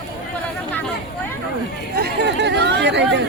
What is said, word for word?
Si Rider.